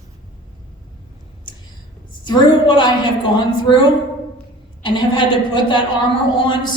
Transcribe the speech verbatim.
Through what I have gone through and have had to put that armor on